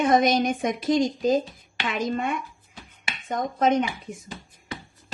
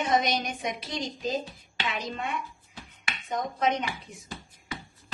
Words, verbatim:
હવે એને સરખી રીતે થાળીમાં સર્વ કરી નાખીશું।